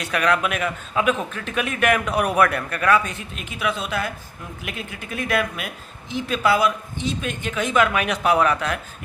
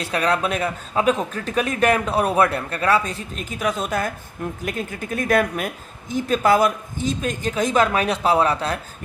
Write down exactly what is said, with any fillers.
इसका ग्राफ बनेगा। अब देखो क्रिटिकली डैम्प्ड और ओवर डैम्प का ग्राफ इसी एक ही तरह से होता है, लेकिन क्रिटिकली डैम्प में ई पे पावर ई पे एक ही बार माइनस पावर आता है।